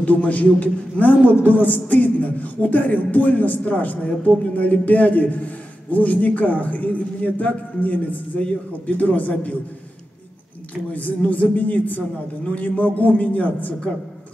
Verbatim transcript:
Думаешь, елки, нам вот было стыдно, ударил больно страшно. Я помню на Олимпиаде в Лужниках, и мне так немец заехал, бедро забил. Думаю, ну замениться надо, ну не могу меняться, как?